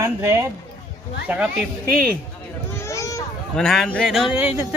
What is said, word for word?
one hundred. Saka fifty. one hundred.